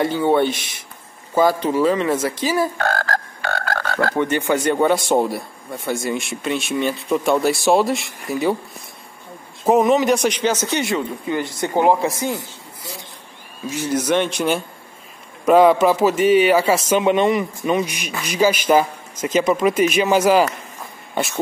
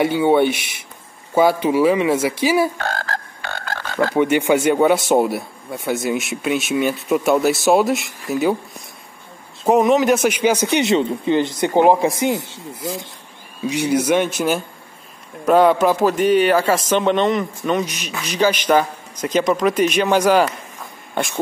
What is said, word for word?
alinhou as quatro lâminas aqui, né? Para poder fazer agora a solda. Vai fazer o preenchimento total das soldas, entendeu? Qual o nome dessas peças aqui, Gildo? Que você coloca assim? Deslizante, né? Para para poder a caçamba não, não desgastar. Isso aqui é para proteger mais a, as